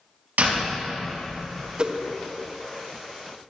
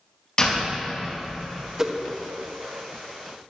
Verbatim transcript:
(no speech)